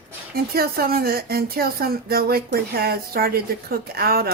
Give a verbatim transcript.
until some of the until some the liquid has started to cook out of